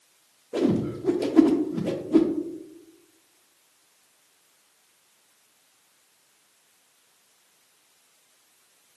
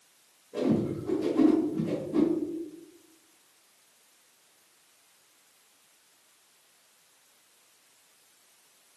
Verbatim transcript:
(no speech)